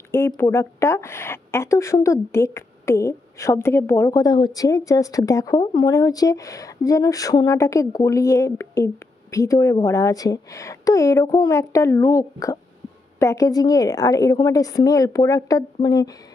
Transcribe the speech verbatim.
এই প্রোডাক্টটা এত সুন্দর দেখতে, সব থেকে বড় কথা হচ্ছে জাস্ট দেখো, মনে হচ্ছে যেন সোনাটাকে গলিয়ে এই ভিতরে ভরা আছে। তো এরকম একটা লুক প্যাকেজিংয়ের আর এরকম একটা স্মেল প্রোডাক্টটা, মানে